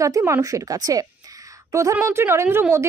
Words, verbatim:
শিক্ষার্থী মানুষের কাছে। প্রধানমন্ত্রী নরেন্দ্র মোদী